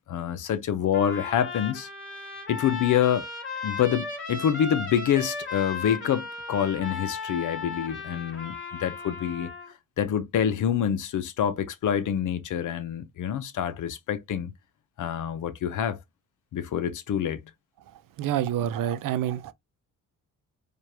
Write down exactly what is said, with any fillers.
uh, such a war happens, it would be a but the, it would be the biggest uh, wake up call in history, I believe, and that would be that would tell humans to stop exploiting nature and you know start respecting uh, what you have before it's too late. Yeah, you are right. I mean,